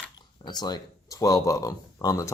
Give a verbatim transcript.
That's like twelve of them on the top.